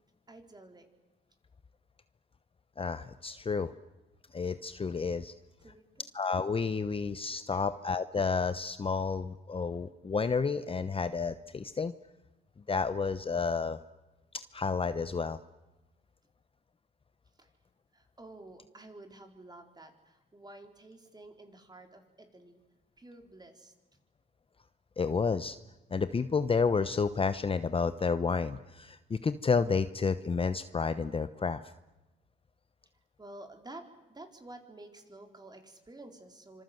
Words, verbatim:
Idyllic. Ah, it's true. It truly is. Uh, we we stopped at the small uh, winery and had a tasting. That was a highlight as well. Oh, I would have loved that. Wine tasting in the heart of Italy. Pure bliss. It was, and the people there were so passionate about their wine. You could tell they took immense pride in their craft. Well, that that's what makes local experiences so